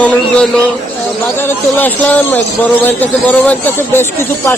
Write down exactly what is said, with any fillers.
বাজারে চলে আসলাম এক বড় ভাইয়ের কাছে। বড় ভাইয়ের কাছে বেশ কিছু